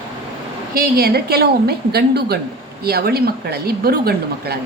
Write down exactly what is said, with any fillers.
ಹೇಗೆ ಅಂದರೆ ಕೆಲವೊಮ್ಮೆ ಗಂಡು ಗಂಡು ಈ ಅವಳಿ ಮಕ್ಕಳಲ್ಲಿ ಇಬ್ಬರು ಗಂಡು ಮಕ್ಕಳಾಗಿ